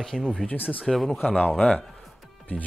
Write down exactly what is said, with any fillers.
Aqui no vídeo e se inscreva no canal, né? Pedir